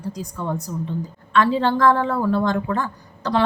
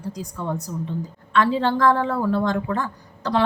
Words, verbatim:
తీసుకోవాల్సి ఉంటుంది. అన్ని రంగాలలో ఉన్నవారు కూడా తమ